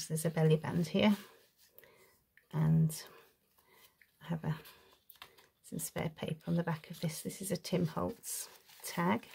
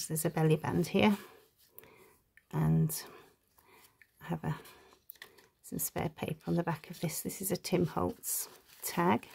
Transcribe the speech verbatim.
There's a belly band here, and I have a, some spare paper on the back of this. This is a Tim Holtz tag.